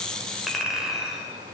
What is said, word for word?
(no speech)